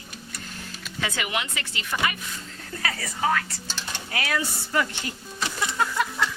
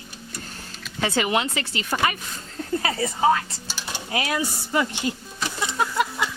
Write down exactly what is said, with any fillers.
has hit one sixty-five. That is hot and smoky.